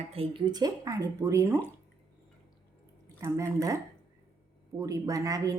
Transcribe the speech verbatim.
થઈ ગયું છે પાણીપુરીનું. તમે અંદર પૂરી બનાવીને